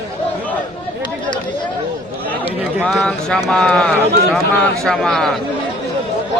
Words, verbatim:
Saman, saman, saman, saman.